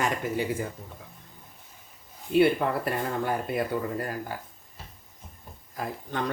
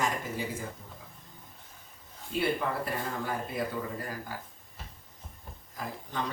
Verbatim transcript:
അരപ്പ് ഇതിലേക്ക് ചേർത്ത് കൊടുക്കാം. ഈ ഒരു പാകത്തിനാണ് നമ്മൾ അരപ്പ് ചേർത്ത് കൊടുക്കേണ്ടത്. രണ്ടാം നമ്മൾ